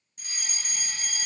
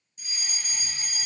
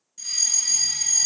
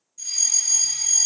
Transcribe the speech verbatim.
(no speech)